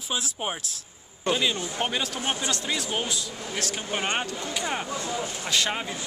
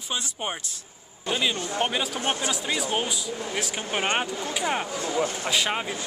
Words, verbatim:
Fãs Esportes. Danilo, o Palmeiras tomou apenas três gols nesse campeonato. Qual que é a, a chave